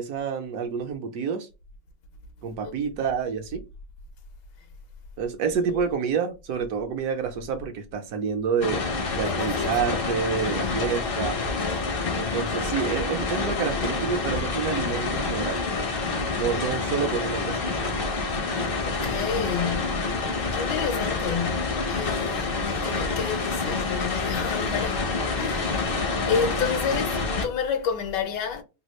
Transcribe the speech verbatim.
Son algunos embutidos con papita y así. Entonces, ese tipo de comida, sobre todo comida grasosa porque estás saliendo de, de alcoholizarte, de la fiesta. Entonces sí, es, es, es lo característico, pero no es un alimento en general. No, no es solo por eso. Ok, qué interesante. ¿Qué dices? Ah, vale. Entonces, ¿tú me recomendarías